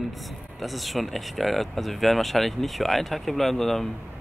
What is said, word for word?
Und das ist schon echt geil. Also wir werden wahrscheinlich nicht für einen Tag hier bleiben, sondern